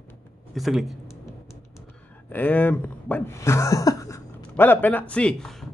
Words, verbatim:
Hice clic. Eh, bueno. ¿Vale la pena? Sí.